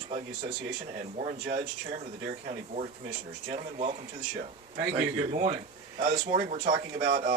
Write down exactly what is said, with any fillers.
Buggy Association, and Warren Judge, Chairman of the Dare County Board of Commissioners. Gentlemen, welcome to the show. Thank, Thank you. you. Good morning. Uh, this morning we're talking about uh,